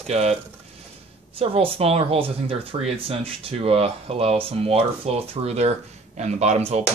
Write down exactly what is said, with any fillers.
Got several smaller holes, I think they're three eighths inch, to uh, allow some water flow through there, and the bottom's open